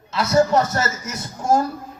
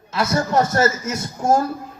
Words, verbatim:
আশেপাশের স্কুল